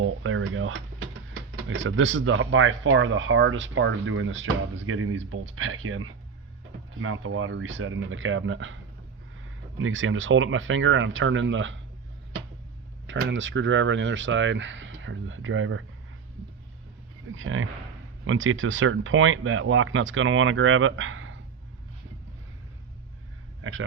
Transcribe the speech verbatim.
There we go. Like I said, this is the by far the hardest part of doing this job, is getting these bolts back in to mount the water reset into the cabinet. And you can see I'm just holding up my finger and I'm turning the turning the screwdriver on the other side, or the driver. Okay. Once you get to a certain point, that lock nut's going to want to grab it.